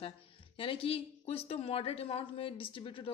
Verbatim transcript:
है, यानी कि कुछ तो मॉडरेट अमाउंट में डिस्ट्रीब्यूटेड